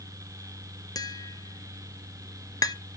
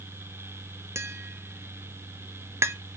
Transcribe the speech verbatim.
(no speech)